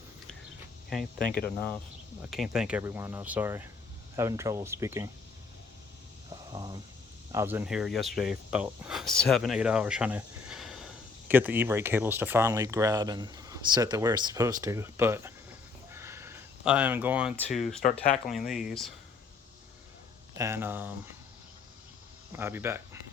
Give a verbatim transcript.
Can't thank it enough. I can't thank everyone enough, sorry. Having trouble speaking. Um, I was in here yesterday about seven, eight hours trying to get the e-brake cables to finally grab and set to where it's supposed to, but I am going to start tackling these, and um, I'll be back.